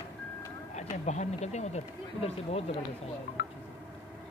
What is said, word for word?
अच्छा बाहर निकलते हैं उधर उधर से बहुत ज़बरदस्त आ रहा है।